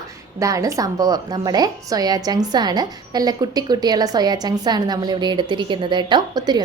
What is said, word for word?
ഇതാണ് സംഭവം. നമ്മുടെ സോയാ ചങ്ക്സ് ആണ്, നല്ല കുട്ടി കുട്ടിയുള്ള സോയാ ചങ്ക്സ് ആണ് നമ്മളിവിടെ എടുത്തിരിക്കുന്നത് കേട്ടോ. ഒത്തിരി